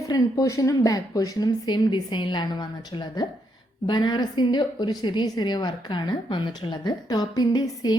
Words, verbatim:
Front പോർഷനും back പോർഷനും same ഡിസൈനിലാണ് വന്നിട്ടുള്ളത്. ബനാറസിൻ്റെ ഒരു ചെറിയ ചെറിയ വർക്കാണ് വന്നിട്ടുള്ളത്. ടോപ്പിൻ്റെ സെയിം